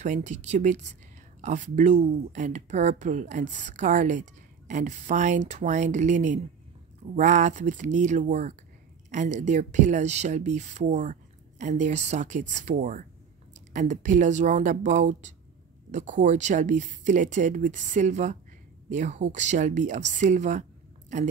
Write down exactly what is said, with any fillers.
twenty cubits of blue and purple and scarlet and fine twined linen, wrought with needlework, and their pillars shall be four, and their sockets four. And the pillars round about the cord shall be filleted with silver, their hooks shall be of silver,